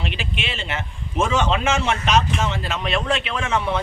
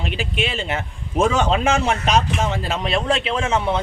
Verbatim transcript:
அவங்ககிட்ட கேளுங்க. ஒரு ஒன் ஆன் ஒன் டாப் தான் வந்து நம்ம எவ்வளோக்கு எவ்வளோ நம்ம